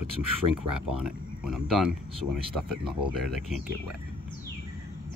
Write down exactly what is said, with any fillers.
Put some shrink wrap on it when I'm done, so when I stuff it in the hole there, they can't get wet.